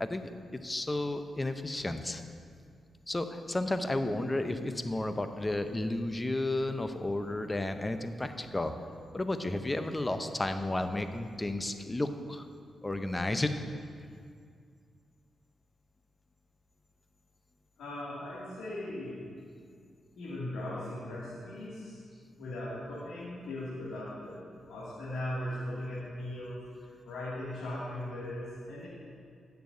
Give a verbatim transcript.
I think it's so inefficient. So sometimes I wonder if it's more about the illusion of order than anything practical. What about you? Have you ever lost time while making things look organized? Uh, I'd say even browsing recipes without cooking feels productive. I'll spend hours looking at meals, writing shopping lists, and it